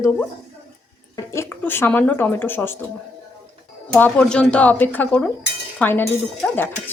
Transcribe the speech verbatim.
দেবো, একটু সামান্য টমেটো সস দেবো। হওয়া পর্যন্ত অপেক্ষা করুন, ফাইনালি লুকটা দেখাচ্ছি।